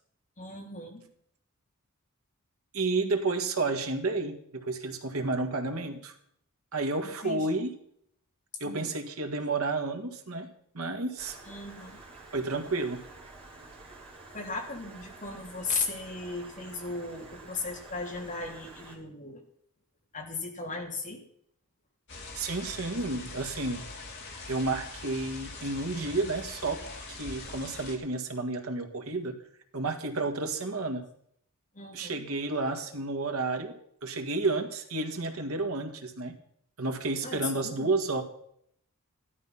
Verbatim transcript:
Uhum. E depois só agendei, depois que eles confirmaram o pagamento. Aí eu Entendi. fui, eu Sim. pensei que ia demorar anos, né? Mas Uhum. foi tranquilo. Foi rápido de quando você fez o, o processo para agendar e, e o, a visita lá em si? Sim, sim, assim, eu marquei em um dia, né? Só que, como eu sabia que minha semana ia estar meio corrida, eu marquei para outra semana. Eu Uhum. cheguei lá, assim, no horário. Eu cheguei antes e eles me atenderam antes, né? Eu não fiquei Ah, esperando isso é as bom. duas horas.